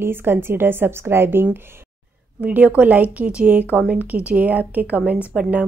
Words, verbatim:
Please consider subscribing. Video को like कीजिए, comment कीजिए, आपके कमेंट्स पढ़ना